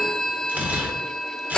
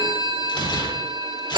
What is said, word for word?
(no speech)